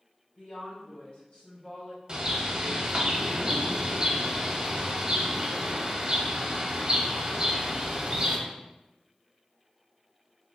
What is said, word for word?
The envoys, symbolic.